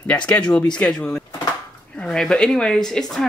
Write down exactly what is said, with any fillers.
That schedule will be scheduling. All right, but anyways, it's time.